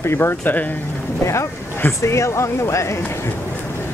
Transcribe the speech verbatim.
Happy birthday. Yep. See you along the way.